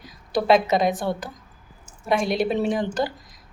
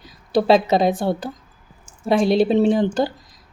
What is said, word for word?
तो पॅक करायचा होता. राहिलेले पण मी नंतर